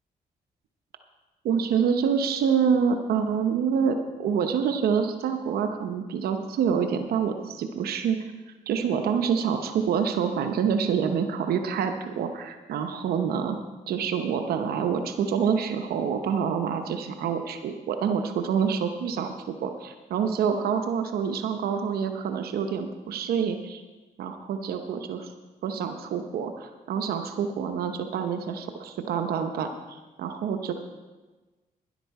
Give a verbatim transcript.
我觉得就是，呃，因为我就是觉得在国外可能比较自由一点，但我自己不是，就是我当时想出国的时候，反正就是也没考虑太多。然后呢，就是我本来我初中的时候，我爸爸妈妈就想让我出国，但我初中的时候不想出国。然后结果高中的时候，一上高中也可能是有点不适应，然后结果就是说想出国，然后想出国呢，就办那些手续，办办办。然后就